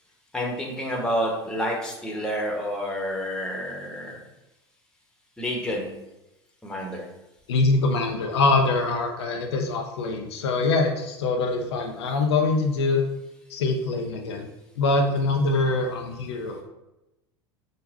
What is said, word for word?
I'm thinking about Light Stealer or Legion Commander. Legion Commander. Oh, there are. Uh, it is off lane. So yeah, it's totally fine. I'm going to do safe lane again, but another um hero.